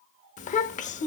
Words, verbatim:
Puppy.